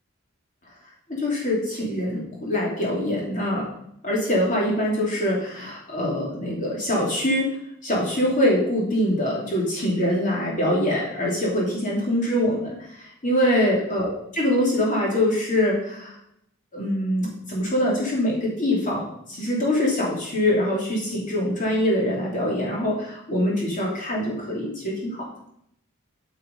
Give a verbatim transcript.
那就是请人来表演，那而且的话一般就是，呃，那个小区小区会固定地就请人来表演，而且会提前通知我们。因为，呃，这个东西的话就是嗯，怎么说呢，就是每个地方其实都是小区，然后去请这种专业的人来表演，然后我们只需要看就可以，其实挺好的。